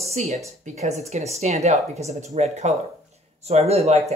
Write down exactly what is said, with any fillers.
see it because it's going to stand out because of its red color. So I really like that.